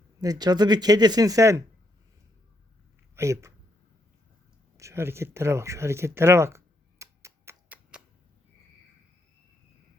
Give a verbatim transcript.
Ne cadı bir kedisin sen. Ayıp. Şu hareketlere bak, şu hareketlere bak.